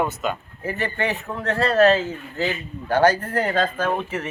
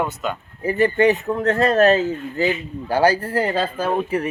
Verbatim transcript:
অবস্থা এই যে পেশ কম দেশে যে ঢালাই দিছে রাস্তা উঠতে